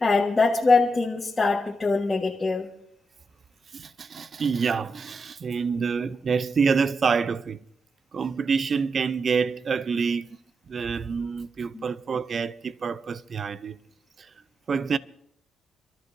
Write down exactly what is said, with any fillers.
And that's when things start to turn negative. Yeah, and uh, that's the other side of it. Competition can get ugly when people forget the purpose behind it. For example,